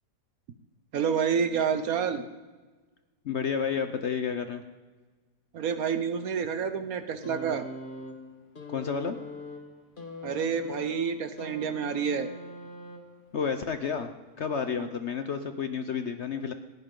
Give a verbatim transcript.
Hello भाई, क्या हाल चाल। बढ़िया भाई। आप बताइए क्या कर रहे हैं। अरे भाई, न्यूज़ नहीं देखा क्या तुमने टेस्ला का। कौन सा वाला? अरे भाई, टेस्ला इंडिया में आ रही है। ओ ऐसा क्या? कब आ रही है? मतलब मैंने तो ऐसा कोई न्यूज़ अभी देखा नहीं फिलहाल।